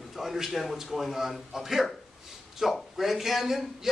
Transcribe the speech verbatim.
to understand what's going on up here. So, Grand Canyon, yeah.